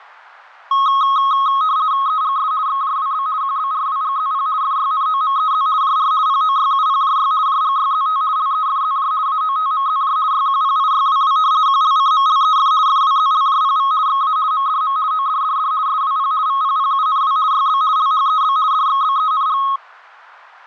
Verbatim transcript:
(no speech)